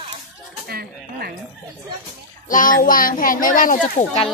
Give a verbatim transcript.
ข้างหลังเราวางแผนไว้ว่าเราจะปลูกกัน